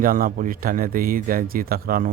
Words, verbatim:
Jalna police ठाण्यातही त्यांची तक्रार नोंद